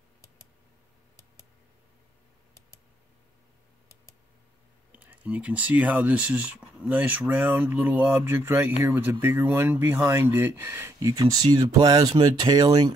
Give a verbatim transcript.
And you can see how this is a nice round little object right here with a bigger one behind it. You can see the plasma tailing